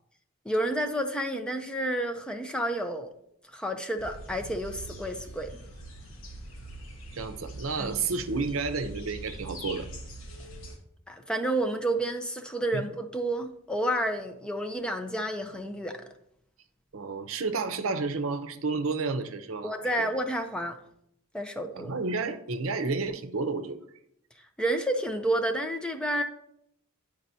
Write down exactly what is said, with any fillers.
有人在做餐饮，但是很少有好吃的，而且又死贵死贵的。这样子，那私厨应该在你这边应该挺好做的。哎反正我们周边私厨的人不多，偶尔有一两家也很远。哦，是大是大城市吗？是多伦多那样的城市吗？我在渥太华，在首啊，那都，应该应该人也挺多的，我觉得。人是挺多的，但是这边儿